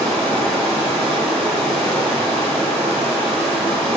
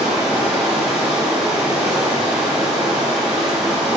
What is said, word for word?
(no speech)